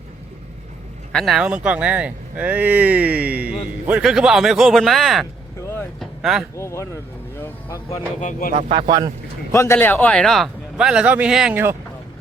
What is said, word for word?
หันหน้ามาเมืองกล้องแน่เฮ้ยพูดคือคือเอาไมโครเพิ่นมาฮะพักควันพักควันพักควันคนจะเหลียวอ้อยเนาะบ้านเราชอบมีแห้งอยู่